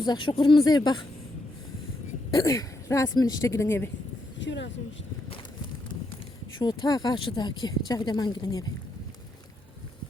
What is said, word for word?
Uzak şu kırmızı ev bak. Rasim eniştegilin evi. Şu Rasim enişte. Şu ta karşıdaki Cahide Mangil'in evi.